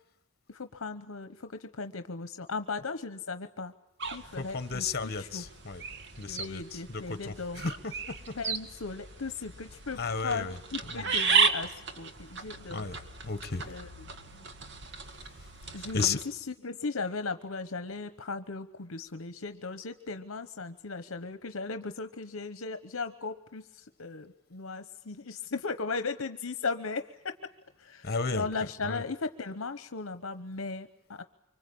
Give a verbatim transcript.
Il faut prendre, il faut que tu prennes tes précautions. En pardon, je ne savais pas. Il faut prendre des serviettes. Ouais, des serviettes oui, de coton. Crème solaire, tout ce que tu peux ah, prendre ouais, ouais. qui peut t'aider à se protéger. Ouais, ok. Je me suis sûre que si j'avais la peau, j'allais prendre un coup de soleil. J'ai tellement senti la chaleur que j'avais l'impression que j'ai encore plus euh, noirci. Je ne sais pas comment il va te dire ça, mais... Ah oui, donc, la chaleur, ouais. il fait tellement chaud là-bas, mais